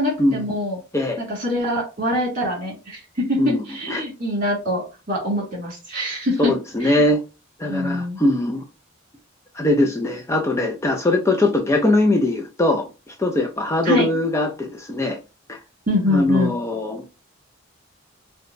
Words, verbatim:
なくても、ええ、なんかそれが笑えたらね、うん、いいなとは思ってます。そうですね。だから、うん、うん、あれですね。あとね、だそれとちょっと逆の意味で言うと、一つやっぱハードルがあってですね、はい、あの